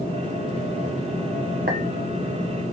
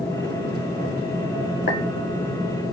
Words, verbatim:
(no speech)